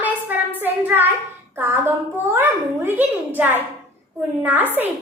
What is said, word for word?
ராமேஸ்வரம் சென்றாய், காகம் போல மூழ்கி நின்றாய், உன் ஆசை